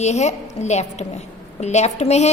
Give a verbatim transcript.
ये है लेफ्ट में, लेफ्ट में है